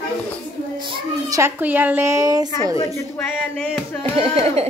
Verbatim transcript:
Chaco y Aleso. Chaco y Aleso.